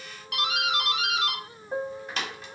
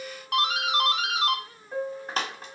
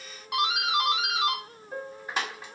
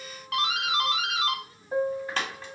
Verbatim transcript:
(no speech)